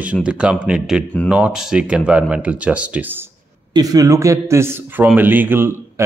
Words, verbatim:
the company did not seek environmental justice. If you look at this from a legal